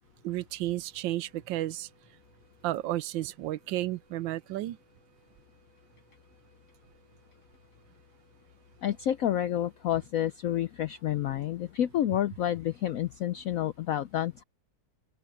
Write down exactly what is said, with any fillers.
routines change because uh, or since working remotely? I take a regular pauses to refresh my mind. People worldwide became intentional about downtime.